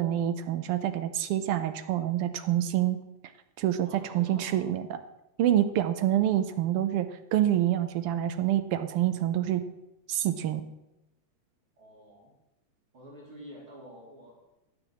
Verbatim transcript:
那一层，你需要再给它切下来之后，然后再重新，就是说再重新吃里面的，因为你表层的那一层都是根据营养学家来说，那表层一层都是细菌。哦，我都没注意，但我我